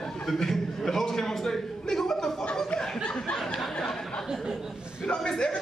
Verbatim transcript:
The, the host came on stage, nigga, what the fuck was that? Did I miss everything?